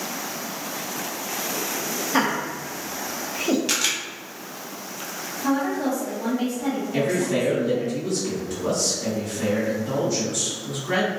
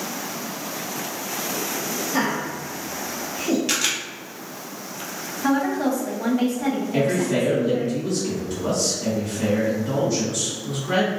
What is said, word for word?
However closely one may study every fair liberty was given to us, every fair indulgence was granted.